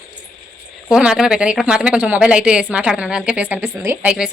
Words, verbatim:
Phone మాత్రమే పెట్టాను. ఇక్కడ మాత్రమే కొంచెం మొబైల్ లైట్ వేసి మాట్లాడుతున్నాను, అందుకే ఫేస్ కనిపిస్తుంది. లైట్ వేసి